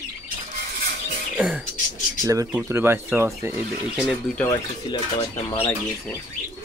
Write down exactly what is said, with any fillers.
ক্লাবের পুতুলের বাচ্চাও আছে। এখানে দুইটা বাচ্চা ছিল, একটা বাচ্চা মারা গিয়েছে।